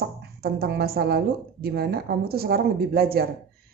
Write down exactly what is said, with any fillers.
stuck tentang masa lalu, di mana kamu tuh sekarang lebih belajar.